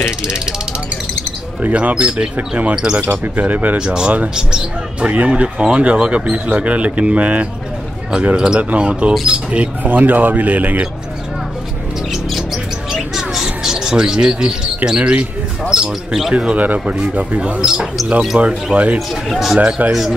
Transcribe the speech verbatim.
एक लेके। तो यहाँ पे देख सकते हैं माशाल्लाह काफ़ी प्यारे प्यारे जावाज़ हैं। और ये मुझे फ़ॉन जावा का पीस लग रहा है, लेकिन मैं अगर गलत ना हो तो एक फ़ॉन जावा भी ले लेंगे। और ये जी कैनरी और फिंचेस वगैरह पड़ी काफ़ी बार, love bird white black eyes